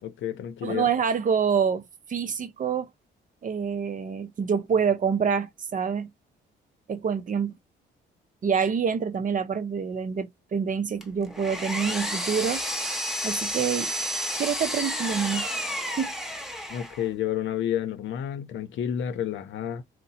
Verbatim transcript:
Ok, No, no tranquilidad. es algo físico eh, que yo pueda comprar, ¿sabes? Es con tiempo. Y ahí entra también la parte de la independencia que yo pueda tener en el futuro. Así que quiero estar tranquila, ¿no? Ok, llevar una vida normal, tranquila, relajada.